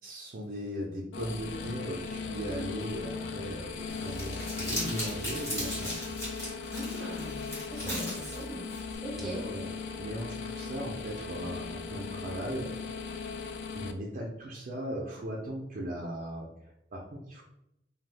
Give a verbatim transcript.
Ce sont des des pommes de pin cuits à l'eau et après, heu, avec mélangées et après Ah, ça c'est intéressant. OK. voilà, on mélange tout ça en fait sur un un plan de travail et on étale tout ça, heu, faut attendre que la par contre il faut